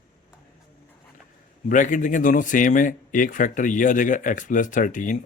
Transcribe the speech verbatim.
bracket देखें दोनों same है, एक फैक्टर ये आ जाएगा एक्स प्लस थर्टीन